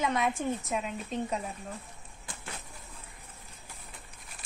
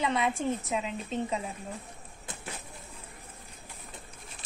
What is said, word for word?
ఇలా మ్యాచింగ్ ఇచ్చారండి pink colour లో.